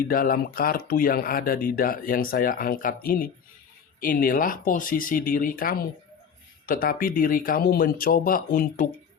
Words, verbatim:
di dalam kartu yang ada di da yang saya angkat ini, inilah posisi diri kamu. Tetapi diri kamu mencoba untuk